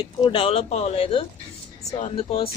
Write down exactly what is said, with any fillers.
ఎక్కువ డెవలప్ అవ్వలేదు. సో అందుకోసం